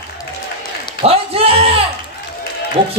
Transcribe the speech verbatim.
화이팅!